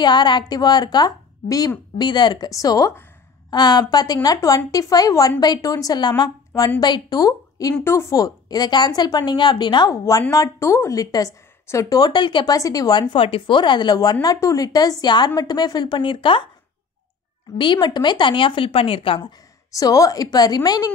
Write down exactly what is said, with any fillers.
யார் ஆக்டிவாக இருக்கா? பி பி தான் இருக்குது. ஸோ பார்த்தீங்கன்னா டுவெண்ட்டி ஃபைவ் ஒன் பை டூன்னு சொல்லலாமா? One by two into four, இதை கேன்சல் பண்ணிங்க அப்படின்னா one not two litres. So total capacity one forty four, அதில் ஒன் நாட் டூ லிட்டர்ஸ் யார் மட்டுமே ஃபில் பண்ணியிருக்கா? பி மட்டுமே தனியாக ஃபில் பண்ணியிருக்காங்க. ஸோ இப்போ ரிமைனிங்